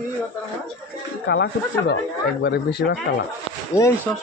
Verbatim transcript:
কালা কুত্তুরা একবারে বেশিরভাগ কালা এই